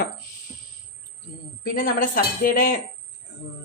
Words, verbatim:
പിന്നെ നമ്മുടെ സദ്യയുടെ